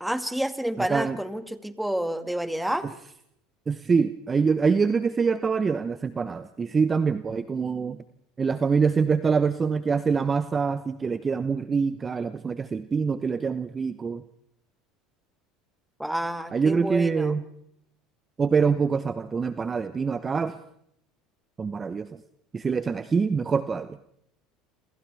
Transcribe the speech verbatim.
Ah, sí, hacen empanadas Acá, con mucho tipo de variedad. sí, ahí yo, ahí yo creo que sí hay harta variedad en las empanadas. Y sí, también, pues hay como en la familia siempre está la persona que hace la masa así que le queda muy rica, la persona que hace el pino que le queda muy rico. Ah, Ahí yo qué creo bueno. que opera un poco esa parte. Una empanada de pino acá son maravillosas. Y si le echan ají, mejor todavía.